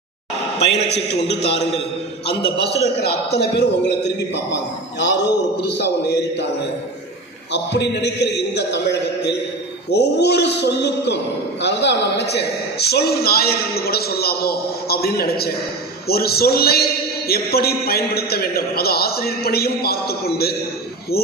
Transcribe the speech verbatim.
பயணச்சீட்டு ஒன்று தாருங்கள். அந்த பஸ்ஸில் இருக்கிற அத்தனை பேரும் உங்களை திரும்பி பார்ப்பாங்க. யாரோ ஒரு புதுசாக ஒன்று ஏறிட்டாங்க அப்படி நினைக்கிற இந்த தமிழகத்தில் ஒவ்வொரு சொல்லுக்கும், அதுதான் நான் நினைச்சேன், சொல் நாயகன் கூட சொல்லாமோ அப்படின்னு நினைச்சேன். ஒரு சொல்லை எப்படி பயன்படுத்த வேண்டும், அது ஆசிரியர் பணியும் பார்த்து கொண்டு